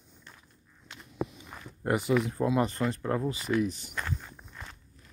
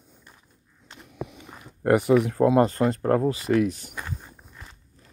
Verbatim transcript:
essas informações para vocês.